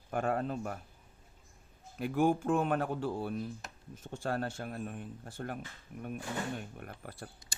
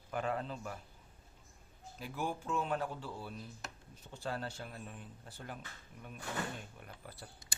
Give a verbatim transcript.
Para ano ba? May GoPro man ako doon. Gusto ko sana siyang anuhin. Kaso lang, lang ano eh, wala pa sa